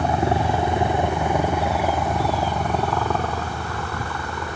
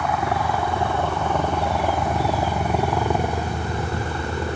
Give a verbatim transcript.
(no speech)